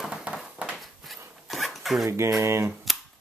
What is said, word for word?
friggin'